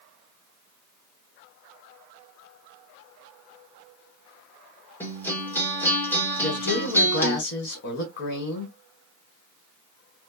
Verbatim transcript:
Does Judy wear glasses or look green?